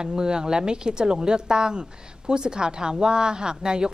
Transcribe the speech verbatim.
การเมืองและไม่คิดจะลงเลือกตั้งผู้สื่อข่าวถามว่าหากนายก